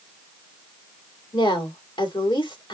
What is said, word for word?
Now, as the least